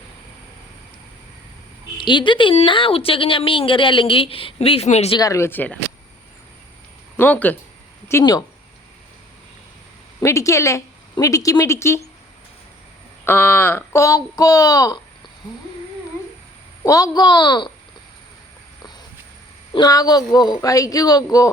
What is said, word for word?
ഇത് തിന്നാ ഉച്ചക്ക് ഞാൻ മീൻകറി അല്ലെങ്കിൽ ബീഫ് മേടിച്ച് കറി വെച്ച് തരാം. നോക്ക്, തിന്നോ? മിടിക്കല്ലേ? മിടിക്ക് മിടിക്ക്. ആ കോക്കോ കോക്കോ ആ കോക്കോ കഴിക്ക് കോക്കോ.